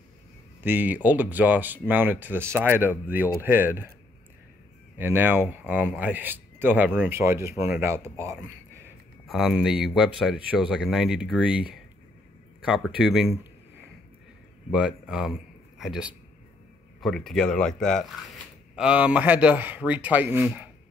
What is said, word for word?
the old exhaust mounted to the side of the old head, and now um, I still have room, so I just run it out the bottom. On the website it shows like a ninety degree copper tubing, but um, I just put it together like that. Um, I had to retighten